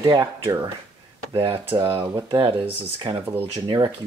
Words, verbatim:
adapter that uh, what that is is kind of a little generic